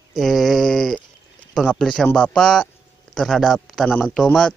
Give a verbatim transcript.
eh, pengapresian Bapak terhadap tanaman tomat